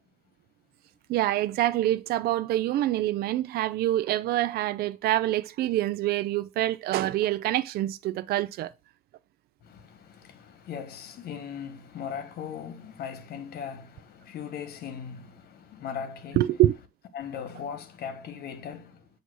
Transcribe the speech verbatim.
Yeah, exactly. It's about the human element. Have you ever had a travel experience where you felt a real connections to the culture? Yes, in Morocco, I spent a few days in Marrakech and uh, was captivated.